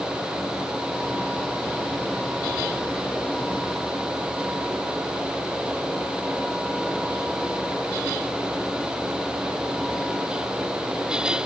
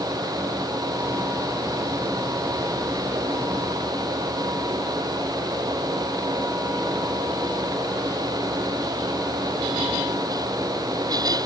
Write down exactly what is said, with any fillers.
(no speech)